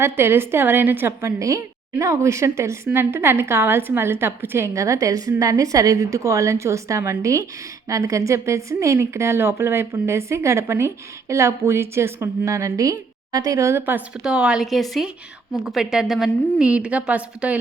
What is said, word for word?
అది తెలిస్తే ఎవరైనా చెప్పండి. అయినా ఒక విషయం తెలిసిందంటే దాన్ని కావాల్సి మళ్ళీ తప్పు చేయం కదా, తెలిసిన దాన్ని సరిదిద్దుకోవాలని చూస్తామండి. అందుకని చెప్పేసి నేను ఇక్కడ లోపల వైపు ఉండేసి గడపని ఇలా పూజ చేసుకుంటున్నానండి. తర్వాత ఈరోజు పసుపుతో అలికేసి ముగ్గు పెట్టేద్దామండి. నీట్గా పసుపుతో